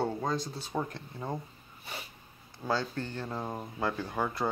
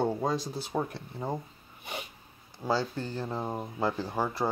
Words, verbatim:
why isn't this working, you know? Might be, you know, might be the hard drive.